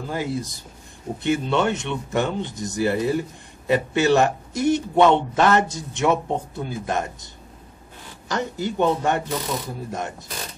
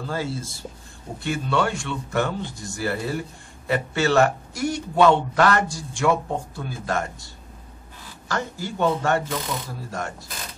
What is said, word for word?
Não é isso. O que nós lutamos, dizia ele, é pela igualdade de oportunidade. A igualdade de oportunidade.